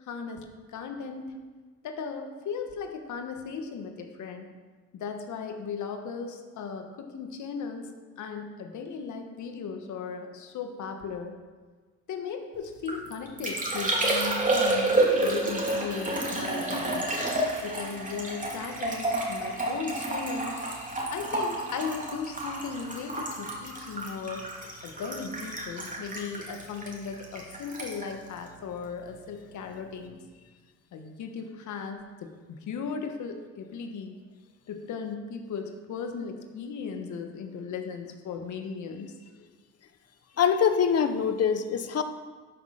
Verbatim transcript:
honest content that uh, feels like a conversation with a friend. That's why vloggers, uh, cooking channels, and uh, daily life videos are so popular. They make us feel connected to someone else's daily experience. Because when I started my own channel, I think I would do something related to teaching or uh, guiding people, maybe uh, something like a simple life hacks or uh, self-care routines. Uh, YouTube has the beautiful ability to turn people's personal experiences into lessons for millions. Another thing I've noticed is how